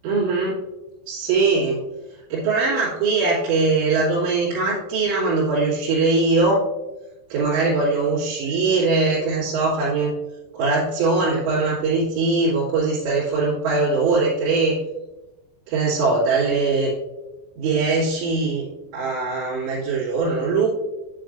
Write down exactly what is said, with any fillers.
Mhm. Sì, il problema qui è che la domenica mattina quando voglio uscire io, che magari voglio uscire, che ne so, farmi colazione, poi un aperitivo, così stare fuori un paio d'ore, tre, che ne so, dalle dieci a mezzogiorno, l'u.